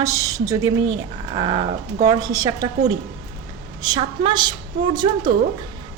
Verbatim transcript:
মাস যদি আমি গড় হিসাবটা করি, সাত মাস পর্যন্ত